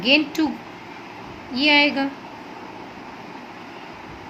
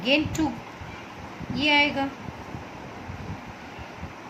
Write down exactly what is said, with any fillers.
again to, ये आएगा